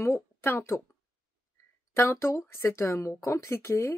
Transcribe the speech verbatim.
mot tantôt. Tantôt, c'est un mot compliqué